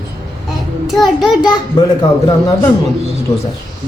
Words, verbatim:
Böyle kaldıranlardan mı dozer?